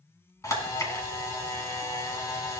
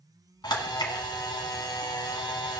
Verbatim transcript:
(no speech)